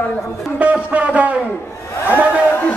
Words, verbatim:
আলহামদুলিল্লাহ করা যায় আমাদের